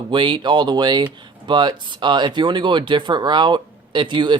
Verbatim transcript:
wait all the way. But uh, if you want to go a different route, if you if